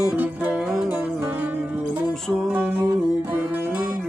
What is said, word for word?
Yolun sonu görün.